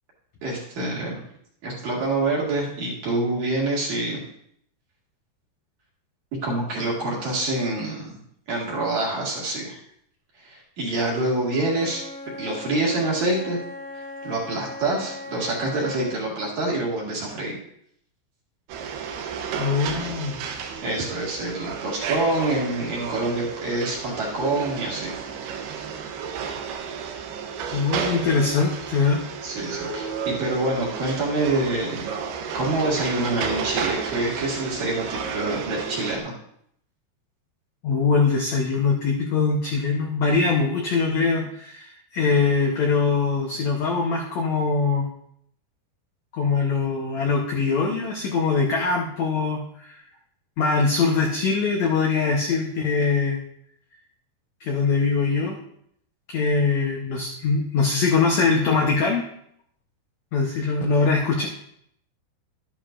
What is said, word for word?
este, es plátano verde y tú vienes y, y como que lo cortas en, en rodajas así. Y ya luego vienes, lo fríes en aceite, lo aplastas, lo sacas del aceite, lo aplastas y lo vuelves a freír. Oh, Eso es el tostón, en, en Colombia es patacón y así. oh, interesante, ¿eh? Sí, sí. Y pero bueno, cuéntame de cómo desayunan ahí en Chile. ¿Qué, qué es el desayuno típico del chileno? Uh, el desayuno típico de un chileno. Varía mucho, yo creo. Eh, pero si nos vamos más como, como a lo, a lo criollo, así como de campo, más al sur de Chile, te podría decir que, que donde vivo yo, que no, s- no sé si conoces el tomatical, no sé si lo, lo habrás escuchado.